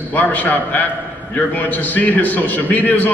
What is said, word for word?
Barbershop app. You're going to see his social medias on